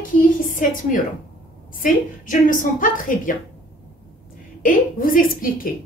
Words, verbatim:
Ki hissetmiyorum. C'est je ne me sens pas très bien. Et vous expliquez.